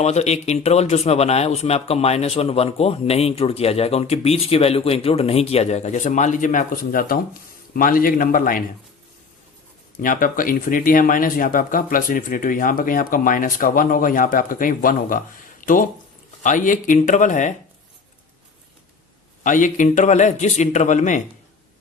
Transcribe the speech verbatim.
मतलब एक इंटरवल जो उसमें बना है उसमें आपका माइनस वन वन को नहीं इंक्लूड किया जाएगा, उनके बीच की वैल्यू को इंक्लूड नहीं किया जाएगा। जैसे मान लीजिए मैं आपको समझाता हूं, मान लीजिए एक नंबर लाइन है, यहाँ पे आपका इन्फिनिटी है माइनस, यहाँ पे आपका प्लस इन्फिनिटी, यहाँ पे कहीं आपका माइनस का वन होगा, यहाँ पे आपका कहीं वन होगा। तो आई एक इंटरवल है, आई एक इंटरवल है जिस इंटरवल में